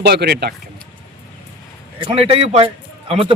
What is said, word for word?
ভয় করে ডাক কেন? এখন এটাই উপায়। আমার তো